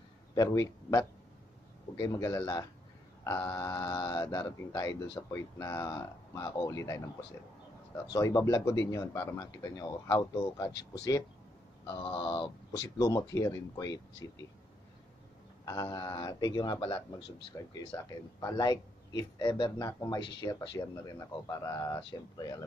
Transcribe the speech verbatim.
per week. But huwag kayong mag-alala, uh, darating tayo dun sa point na makakuuli tayo ng pusit. So, so ibablog ko din yun para makita nyo how to catch pusit, uh, pusit lumot here in Kuwait City. Uh, thank you nga pala at mag-subscribe kayo sa akin. Pa-like, if ever na kung may share, pa-share na rin ako para syempre alam